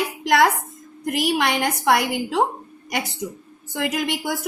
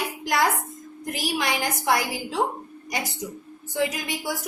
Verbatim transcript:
plus three minus five into x two. So it will be equals to